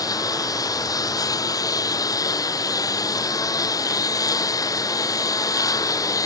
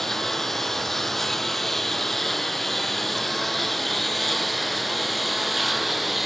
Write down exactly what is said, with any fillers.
(no speech)